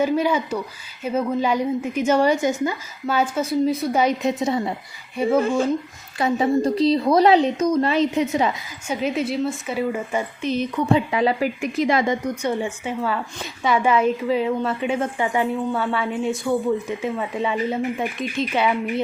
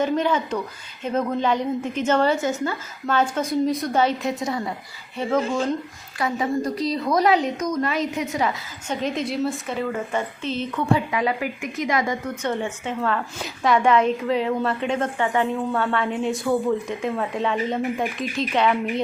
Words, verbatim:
तर मी राहतो. हे बघून लाली म्हणते की जवळच आहेस ना, मग आजपासून मी सुद्धा इथेच राहणार. हे बघून कांता म्हणतो की हो लाली तू ना इथेच राहा. सगळे तिची मस्करी उडवतात. ती खूप हट्टाला पेटते की दादा तू चलच. तेव्हा दादा एक वेळ उमाकडे बघतात आणि उमा मानेनेच हो बोलते. तेव्हा ते लालीला म्हणतात की ठीक आहे आम्ही